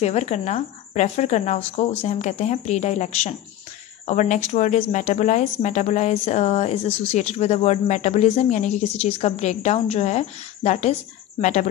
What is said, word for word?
Favour करना, prefer करना उसको, उसे हम कहते हैं प्रीडाइलेक्शन। और next word is metabolise. Metabolise is associated with the word metabolism, यानी कि किसी चीज़ का ब्रेक डाउन जो है दैट इज़ मेटाबोलाइज।